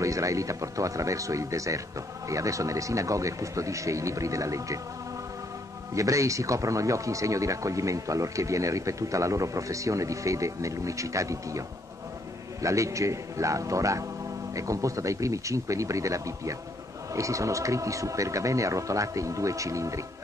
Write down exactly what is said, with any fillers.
israelita portò attraverso il deserto e adesso nelle sinagoghe custodisce i libri della legge. Gli ebrei si coprono gli occhi in segno di raccoglimento allorché viene ripetuta la loro professione di fede nell'unicità di Dio. La legge, la Torah, è composta dai primi cinque libri della Bibbia. Essi sono scritti su pergamene arrotolate in due cilindri.